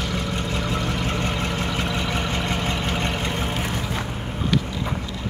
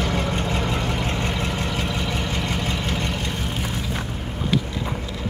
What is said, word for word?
(no speech)